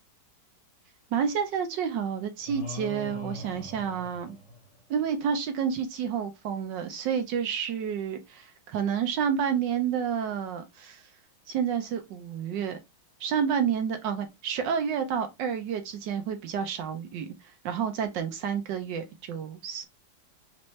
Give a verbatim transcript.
马来西亚现在最好的季节，我想一下啊，因为它是根据季候风的，所以就是可能上半年的，现在是五月，上半年的哦，对，十二月到二月之间会比较少雨，然后再等三个月就